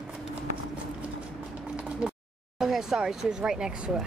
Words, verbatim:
Okay, sorry, she was right next to it.